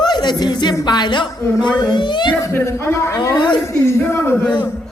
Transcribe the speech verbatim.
ได้สี่สิบปลายแล้วเออน้อยเทียบเป็นเอาอย่างนี้ตีใช่ไหมเพื่อน